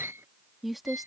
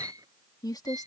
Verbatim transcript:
Eustace